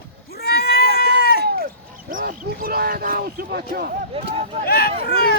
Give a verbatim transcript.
Buraya! Bu buraya da olsun bacım.